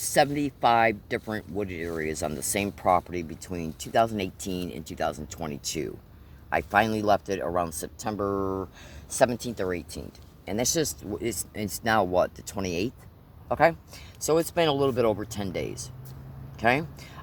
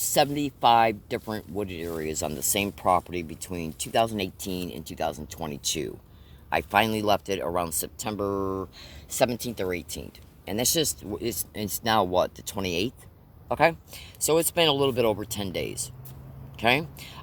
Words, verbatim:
seventy-five different wooded areas on the same property between two thousand eighteen and two thousand twenty-two. I finally left it around September seventeenth or eighteenth. And that's just, it's, it's now what, the twenty-eighth? Okay? So it's been a little bit over ten days. Okay?